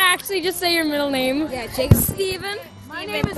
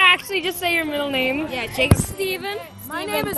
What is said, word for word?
Actually, just say your middle name. Yeah, Jake Steven. My name is